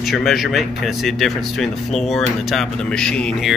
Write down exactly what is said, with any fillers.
Measurement, kind of see a difference between the floor and the top of the machine here.